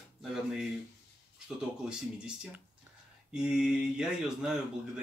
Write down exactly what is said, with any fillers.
наверное, что-то около семидесяти. И я ее знаю благодаря